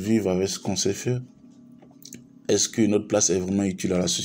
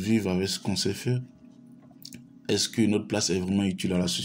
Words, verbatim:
vivre avec ce qu'on sait faire? Est-ce que notre place est vraiment utile à la société?